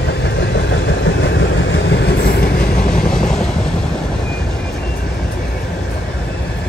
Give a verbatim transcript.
(no speech)